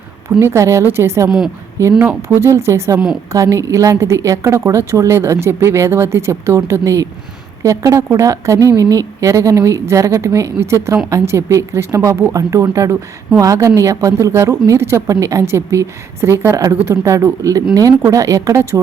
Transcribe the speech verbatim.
పుణ్యకార్యాలు చేశాము, ఎన్నో పూజలు చేశాము, కానీ ఇలాంటిది ఎక్కడ కూడా చూడలేదు అని చెప్పి వేదవతి చెప్తూ ఉంటుంది. ఎక్కడ కూడా కని విని ఎరగనివి జరగటమే విచిత్రం అని చెప్పి కృష్ణబాబు అంటూ ఉంటాడు. నువ్వు ఆగన్నయ్య, పంతులు గారు మీరు చెప్పండి అని చెప్పి శ్రీకర్ అడుగుతుంటాడు. నేను కూడా ఎక్కడ చూ